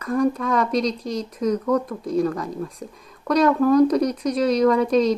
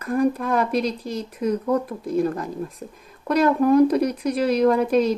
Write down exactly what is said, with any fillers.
カウンターアビリティトゥゴッドというのがあります。これは本当に通常言われてい